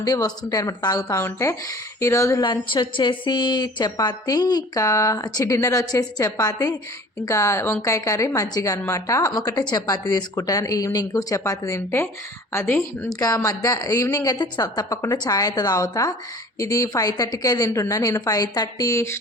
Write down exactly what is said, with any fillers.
నుండి వస్తుంటాయి అనమాట తాగుతూ ఉంటే. ఈరోజు లంచ్ వచ్చేసి చపాతి, ఇంకా డిన్నర్ వచ్చేసి చపాతి, ఇంకా వంకాయ కర్రీ, మజ్జిగ అనమాట. ఒకటే చపాతి తీసుకుంటాను ఈవినింగ్ చపాతి తింటే అది. ఇంకా మధ్య ఈవినింగ్ అయితే తప్పకుండా ఛాయ్ అయితే తాగుతా. ఇది ఫైవ్ థర్టీకే తింటున్నా నేను. Five thirty